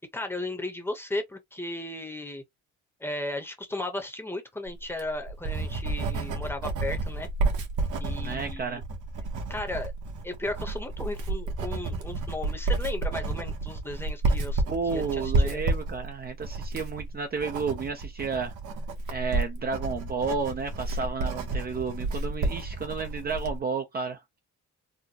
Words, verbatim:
E, cara, eu lembrei de você porque é, a gente costumava assistir muito quando a gente era, quando a gente morava perto, né? É, E, cara. cara, é pior que eu sou muito ruim com, com os nomes. Você lembra mais ou menos dos desenhos que, eu, que a gente Pô, assistia? lembro, cara. A gente assistia muito na T V Globinho, assistia é, Dragon Ball, né? Passava na T V Globinho. Quando eu me... Ixi, quando eu lembro de Dragon Ball, cara.